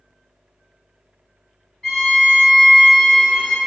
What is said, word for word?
(no speech)